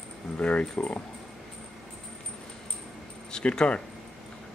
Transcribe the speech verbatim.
Very cool. It's a good car.